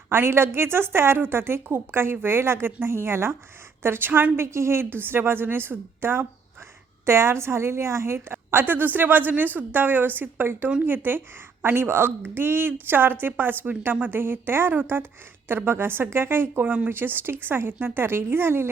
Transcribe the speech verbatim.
आणि लगेचच तयार होतात. हे खूप काही वेळ लागत नाही याला. तर छानपैकी हे दुसऱ्या बाजूने सुद्धा तयार झालेले आहेत. आता दुसऱ्या बाजूने सुद्धा व्यवस्थित पलटवून घेते आणि अगदी चार ते पाच मिनटामध्ये हे तयार होतात. तर बघा, सगळ्या काही कोळंबीचे स्टिक्स आहेत ना, त्या रेडी झालेल्या